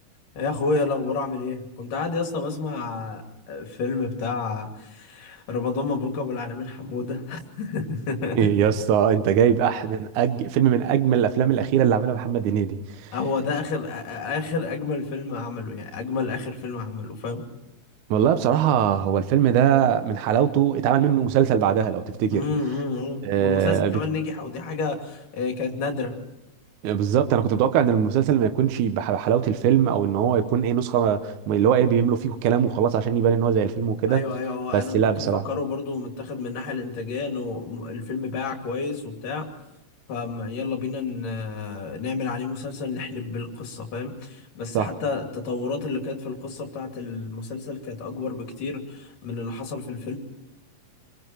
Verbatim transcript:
يا اخويا الاخبار عامل ايه؟ كنت قاعد يا اسطى بسمع فيلم بتاع رمضان مبروك ابو العالمين حموده. يا اسطى انت جايب احد من أج... فيلم من اجمل الافلام الاخيره اللي عملها محمد هنيدي. هو ده اخر اخر اجمل فيلم عمله، يعني اجمل اخر فيلم عمله، فاهم؟ والله بصراحه هو الفيلم ده من حلاوته اتعمل منه مسلسل بعدها لو تفتكر. امم والمسلسل آه بت... كمان نجح، ودي حاجه آه، كانت نادره. بالظبط انا كنت متوقع ان المسلسل ما يكونش بح- بحلاوه الفيلم، او ان هو يكون ايه نسخه من اللي هو ايه بيملوا فيه كلام وخلاص عشان يبان ان هو زي الفيلم وكده. ايوه ايوه، هو بس انا لا كنت بصراحه. مفكره برضو متاخد من الناحيه الانتاجيه انه الفيلم باع كويس وبتاع، فيلا بينا ن- نعمل عليه مسلسل نحلب بالقصه، فاهم؟ بس صح. حتى التطورات اللي كانت في القصه بتاعت المسلسل كانت اكبر بكتير من اللي حصل في الفيلم.